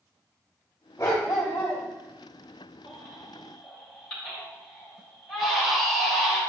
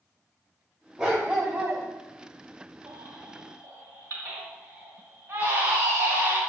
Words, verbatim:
(no speech)